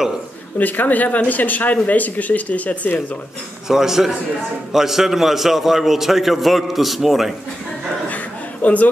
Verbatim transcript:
Und ich kann mich einfach nicht entscheiden, welche Geschichte ich erzählen soll. So I said, I said to myself, I will take a vote this morning. Und so